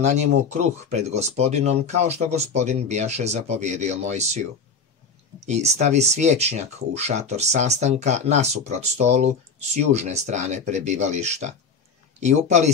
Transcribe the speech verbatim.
na njemu kruh pred gospodinom, kao što gospodin bijaše zapovjedio Mojsiju. I stavi svječnjak u šator sastanka nasuprot stolu s južne strane prebivališta. I upali